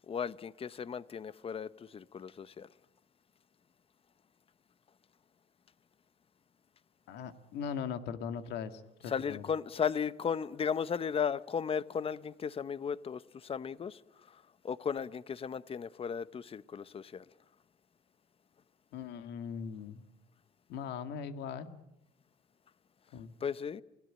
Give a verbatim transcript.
o alguien que se mantiene fuera de tu círculo social? Ah, no, no, no, perdón, otra vez. Salir con, salir con, digamos, salir a comer con alguien que es amigo de todos tus amigos o con alguien que se mantiene fuera de tu círculo social. Mm, no, me da igual. Pues sí.